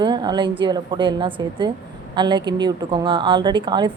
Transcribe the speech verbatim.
நல்லா இஞ்சி வெள்ளைப்பூடு எல்லாம் சேர்த்து நல்லா கிண்டி விட்டுக்கோங்க. Already cauliflower